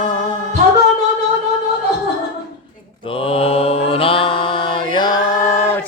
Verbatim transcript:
떠나야지.